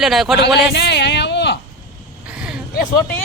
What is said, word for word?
ખોટું બોલે એ સોટી